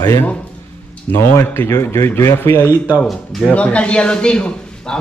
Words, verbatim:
Vaya. No, es que yo, yo, yo ya fui ahí, Tavo. Yo ya fui. Alcaldía los dijo.